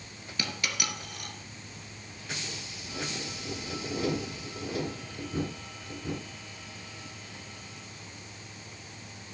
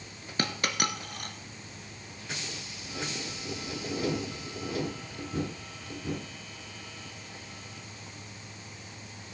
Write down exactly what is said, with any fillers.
(no speech)